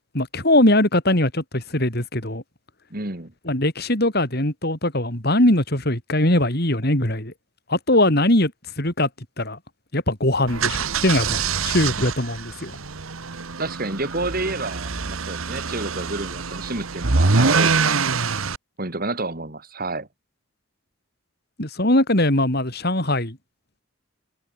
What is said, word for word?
まあ、興味ある方にはちょっと失礼ですけど、うん。まあ、歴史とか伝統とかは万里の長城を一回見ればいいよねぐらいで。あとは何をするかって言ったら、やっぱご飯でしょっていうのがやっぱ中国だと思うんですよ。確かに旅行で言えば、まあ、そうですね。中国はグルメを楽しむっていうのが、ポイントかなとは思います。はい。で、その中で、まあ、まず上海